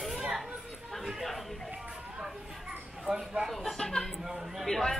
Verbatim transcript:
Con quá.